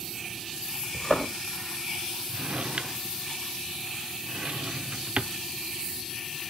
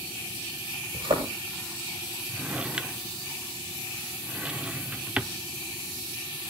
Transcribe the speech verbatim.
(no speech)